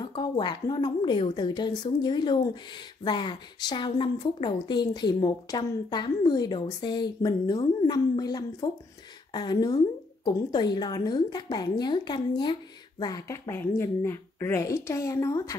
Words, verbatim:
nó có quạt nó nóng đều từ trên xuống dưới luôn. Và sau năm phút đầu tiên thì một trăm tám mươi độ C, mình nướng năm mươi lăm phút. À, nướng cũng tùy lò nướng, các bạn nhớ canh nhé. Và các bạn nhìn nè, rễ tre nó thành